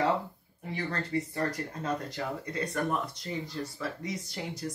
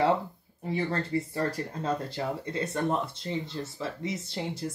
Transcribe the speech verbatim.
job, and you're going to be starting another job. It is a lot of changes, but these changes